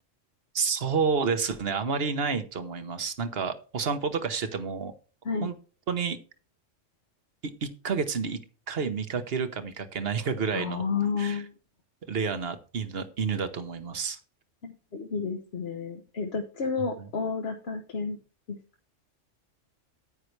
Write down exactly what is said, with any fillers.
そうですね。あまりないと思います。なんか、お散歩とかしてても、はい。本当にいいっかげつにいっかい見かけるか見かけないかぐらあいのあ、レアな犬だ、犬だと思います。いいですね。え、どっちもうん、大型犬ですか？